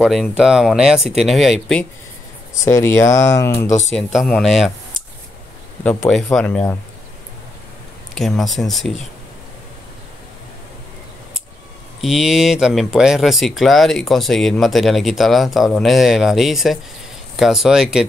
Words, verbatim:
cuarenta monedas. Si tienes V I P serían doscientas monedas. Lo puedes farmear, que es más sencillo. Y también puedes reciclar y conseguir materiales, quitar los tablones de narices. Caso de que